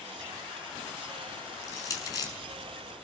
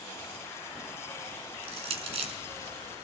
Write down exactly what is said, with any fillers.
(no speech)